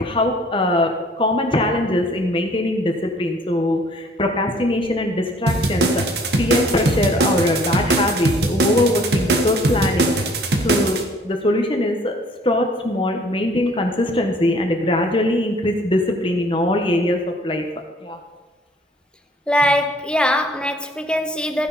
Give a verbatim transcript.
how uh, common challenges in maintaining discipline. So, procrastination and distractions, peer pressure, or uh, bad habits, overworking without planning. So, the solution is start small, maintain consistency, and gradually increase discipline in all areas of life. Yeah. Like, yeah, next we can see the